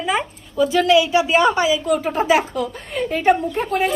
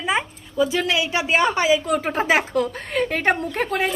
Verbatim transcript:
নাই, ওর জন্য এইটা দেওয়া হয়। এই কৌটোটা দেখো, এইটা মুখে করে